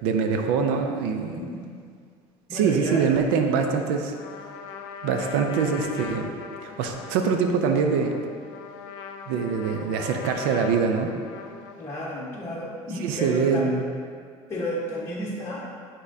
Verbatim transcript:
de me dejó, ¿no? Y sí, sí, sí, le meten bastantes, bastantes, este, o sea, es otro tipo también de, de, de, de acercarse a la vida, ¿no? Claro, claro. Sí, se ve. Pero también está